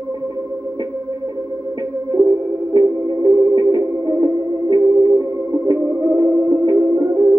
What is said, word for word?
(no speech)